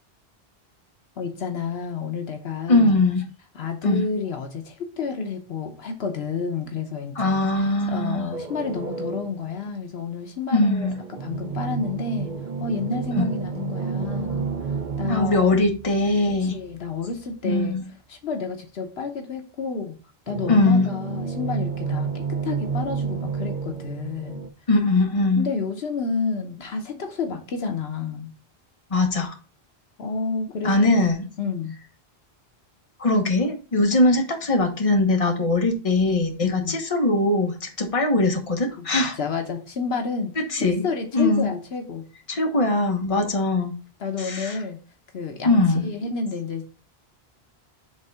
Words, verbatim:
어, 있잖아. 오늘 내가 음, 음, 아들이 어제 체육대회를 해보, 했거든. 그래서 이제, 아, 어, 신발이 너무 더러운 거야. 그래서 오늘 신발을 아까 음, 방금 빨았는데, 어, 옛날 생각이 음. 나는 거야. 아, 우리 나, 어릴 때, 그치. 나 어렸을 때 음, 신발 내가 직접 빨기도 했고, 나도 음, 엄마가 신발 이렇게 다 깨끗하게 빨아주고 막 그랬거든. 음, 음, 근데 음. 요즘은 다 세탁소에 맡기잖아. 맞아. 어, 그래서, 나는, 응, 그러게, 요즘은 세탁소에 맡기는데 나도 어릴 때 내가 응. 칫솔로 직접 빨고 이랬었거든? 맞아, 맞아. 신발은 그치? 칫솔이 최고야, 음, 최고. 최고야. 맞아. 나도 오늘 그 음, 양치했는데 이제